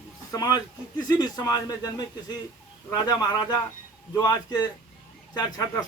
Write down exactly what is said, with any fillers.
समाज किसी भी समाज में जन्मे किसी राजा महाराजा जो आज के चार छः दस